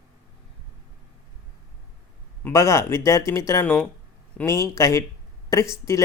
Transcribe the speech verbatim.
बघा विद्यार्थी मित्रांनो, मी काही ट्रिक्स दिल्या